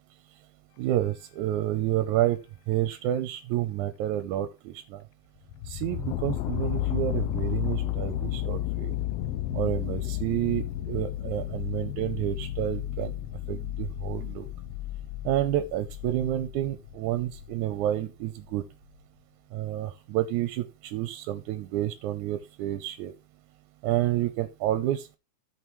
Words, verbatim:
Yes, uh, you're right. Hairstyles do matter a lot, Krishna. See, because even if you are wearing a stylish outfit or a messy, uh, uh, unmaintained hairstyle can affect the whole look. And experimenting once in a while is good, uh, but you should choose something based on your face shape. And you can always